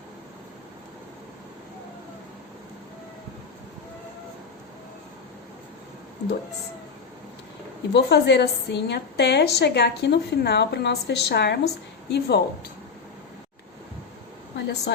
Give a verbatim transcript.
Dois. E vou fazer assim até chegar aqui no final para nós fecharmos e volto. Olha só,